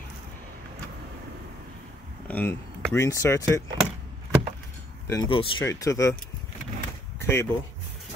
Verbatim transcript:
and reinsert it, then go straight to the cable